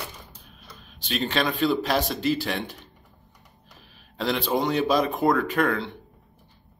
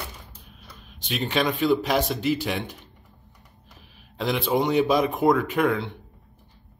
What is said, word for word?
So you can kind of feel it pass a detent, and then it's only about a quarter turn